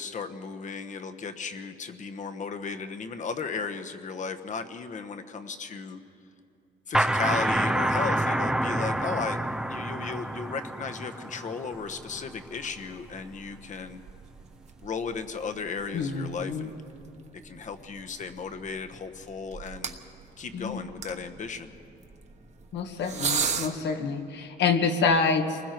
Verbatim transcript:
start moving. It'll get you to be more motivated in even other areas of your life, not even when it comes to physicality or health. It'll be like, oh, I, you, you, you'll, you'll recognize you have control over a specific issue, and you can roll it into other areas of your life, and it can help you stay motivated, hopeful, and keep going with that ambition. Most certainly, most certainly. And besides